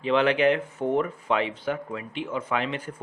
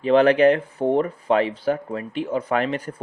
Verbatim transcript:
ये वाला क्या है, फोर फाइव सा ट्वेंटी और फाइव में से